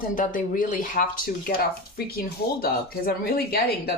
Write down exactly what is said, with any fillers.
and that they really have to get a freaking hold of, because I'm really getting that